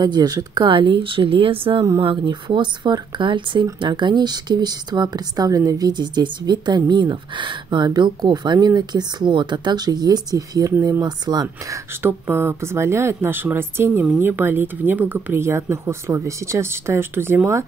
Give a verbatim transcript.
Содержит калий, железо, магний, фосфор, кальций. Органические вещества представлены в виде здесь витаминов, белков, аминокислот, а также есть эфирные масла, что позволяет нашим растениям не болеть в неблагоприятных условиях. Сейчас считаю, что зима,